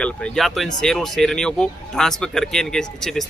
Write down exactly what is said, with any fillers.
विकल्प है, या तो इन शेर और शेरनियों को ट्रांसफर करके इनके इच्छित